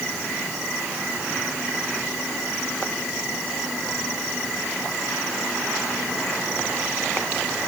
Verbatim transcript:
(no speech)